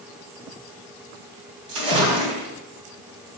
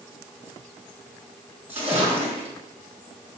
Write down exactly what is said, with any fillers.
(no speech)